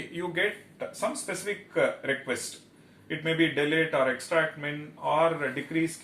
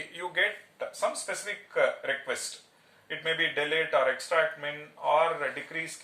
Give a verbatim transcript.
you get some specific uh, request. It may be delete or extract min or decrease